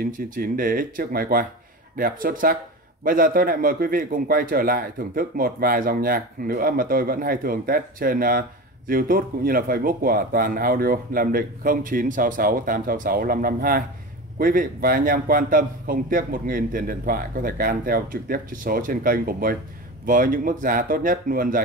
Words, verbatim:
chín chín chín đê ích trước máy quay. Đẹp xuất sắc. Bây giờ tôi lại mời quý vị cùng quay trở lại thưởng thức một vài dòng nhạc nữa mà tôi vẫn hay thường test trên uh, YouTube cũng như là Facebook của Toàn Audio, làm định không chín sáu sáu tám sáu sáu năm năm hai. Quý vị và anh em quan tâm không tiếc một nghìn tiền điện thoại có thể can theo trực tiếp số trên kênh của mình với những mức giá tốt nhất luôn dành